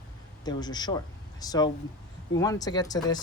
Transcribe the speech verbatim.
There was a short. So we wanted to get to this